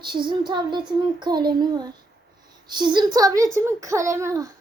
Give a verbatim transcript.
Çizim tabletimin kalemi var. Çizim tabletimin kalemi var.